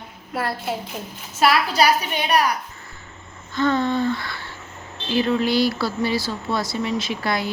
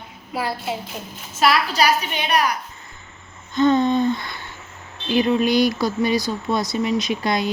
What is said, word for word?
ಸಾಕು, ಜಾಸ್ತಿ ಬೇಡ. ಈರುಳ್ಳಿ, ಕೊತ್ತಂಬರಿ ಸೊಪ್ಪು, ಹಸಿಮೆಣಸಿಕಾಯಿ,